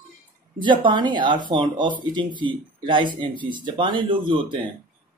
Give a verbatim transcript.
जापानी are fond of eating rice and fish. जापानी लोग जो होते हैं